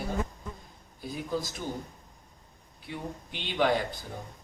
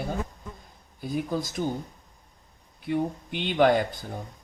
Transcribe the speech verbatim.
Is equals to Q P by epsilon.